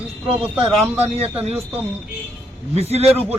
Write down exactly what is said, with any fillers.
অবস্থায় রামদা নিয়ে একটা নিরস্ত মিছিলের উপর